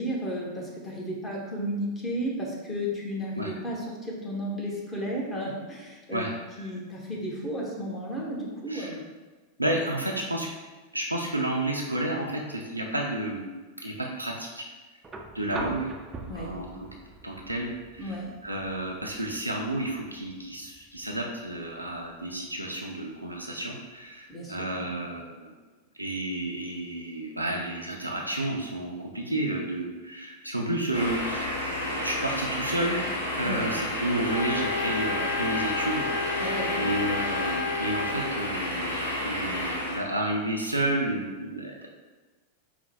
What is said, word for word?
Dire, heu, parce que tu arrivais pas à communiquer, parce que tu n'arrivais Ouais. pas à sortir ton anglais scolaire, heu, Ouais. qui t'a fait défaut à ce moment-là, du coup, heu? Beh, en fait, je pense q je pense que l'anglais scolaire, en fait, il y a pas de il y a pas de pratique de la langue Ouais. en q tant que telle, Ouais. heu, parce que le cerveau, il faut qu'il qu'il s qu'il s'adapte, heu, à des situations de conversation, Bien sûr. heu et et bah, les interactions sont compliquées, heu, de parce qu'en plus, heu, je suis parti tout seul, heu, Ouais. ça fait au moment où j'ai fait, heu, après mes études Ouais. et heu et en fait, heu, heu, a arrivé seul, heu, bah, tu as